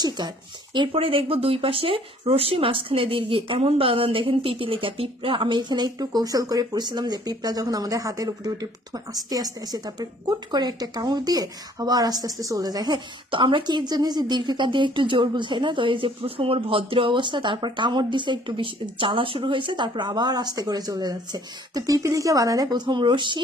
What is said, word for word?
শিকার। এরপরে দেখবো দুই পাশে রশ্মি মাঝখানে দীর্ঘ এমন বানান দেখেন পিপিলিকা। পিঁপড়া আমি এখানে একটু কৌশল করে পড়ছিলাম যে পিঁপড়া যখন আমাদের হাতের উপরে উঠে প্রথমে আস্তে আস্তে আসে, তারপরে কুট করে একটা কামড় দিয়ে আবার আস্তে আস্তে চলে যায়। হ্যাঁ, তো আমরা কি এর জন্য যে দীর্ঘকার দিয়ে একটু জোর বুঝাই না? তো এই যে প্রথম ওর ভদ্র অবস্থা, তারপর কামড় দিছে, একটু জ্বালা শুরু হয়েছে, তারপর আবার আস্তে করে চলে যাচ্ছে। তো পিপিলিকা বানানে প্রথম রশ্মি